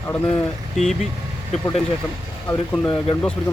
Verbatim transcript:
അവിടെ നിന്ന് T B റിപ്പോർട്ടിന് ശേഷം അവർ കൊണ്ട് ഗവൺമെൻറ് ഹോസ്പിറ്റൽ